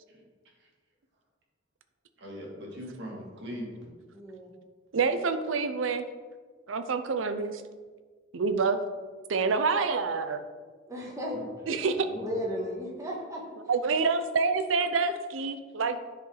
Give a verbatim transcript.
Oh yeah, but you from Cleveland. They from Cleveland. I'm from Columbus. We both stay in Ohio. Literally. We don't stay in Sandusky like